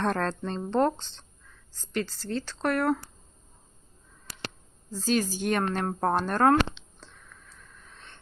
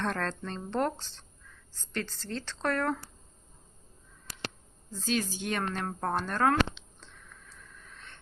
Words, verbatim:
сигаретний бокс з підсвіткою, зі з'ємним банером.